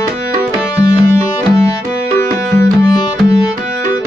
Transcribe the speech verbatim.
(no speech)